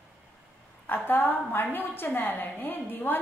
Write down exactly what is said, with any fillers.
आता माननीय उच्च न्यायालयाने दिवाणी